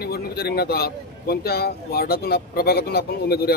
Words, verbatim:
निवडणुकीच्या रिंगणात आहात, कोणत्या वार्डातून प्रभागातून आपण उमेदवारी